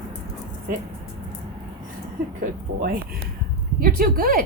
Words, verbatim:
Sit. Good boy. You're too good.